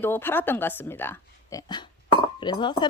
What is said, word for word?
또 팔았던 것 같습니다. 네. 그래서 새로